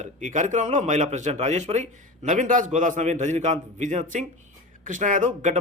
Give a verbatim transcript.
ఈ కార్యక్రమంలో మహిళా ప్రెసిడెంట్ రాజేశ్వరి, నవీన్ రాజ్, గోదాస్ నవీన్, రజనీకాంత్, విజయ్ సింగ్, కృష్ణ యాదవ్, గడ్డ